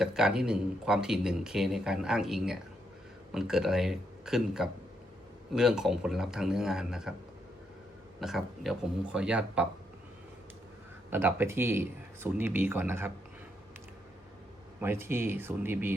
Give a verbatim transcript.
จัดการที่หนึ่งความถี่ หนึ่งเค ในการอ้างอิงเนี่ยมันเกิดอะไรขึ้นกับเรื่องของผลลัพธ์ทางเนื้องานนะครับนะครับเดี๋ยวผมขออนุญาตปรับระดับไปที่ ศูนย์ ดี บี ก่อนนะครับไว้ที่ ศูนย์ ดี บี